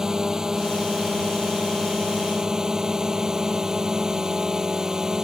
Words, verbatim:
(no speech)